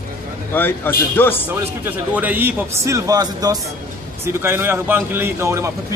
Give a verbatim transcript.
Right, as the dust. So when the scripture said, oh, they heap up silver as the dust. See, because you know you have a banking late now, they have